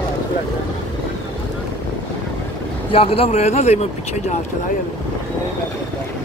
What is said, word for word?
Yaqdan buraya da deyim, bir kez altına yemin.